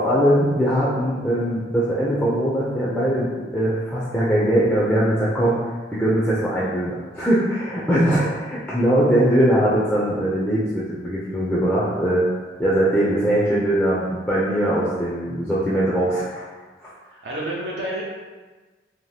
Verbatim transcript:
Vor allem, wir hatten, ähm, das war Ende vom Monat, wir hatten beide äh, fast gar kein Geld mehr und wir haben gesagt, komm, wir gönnen uns jetzt mal einen Döner. Und genau der Döner hat uns an äh, Lebensmittelvergiftung gebracht. Äh, ja, seitdem ist Hähnchendöner bei mir aus dem Sortiment raus. Also mit, mit deinen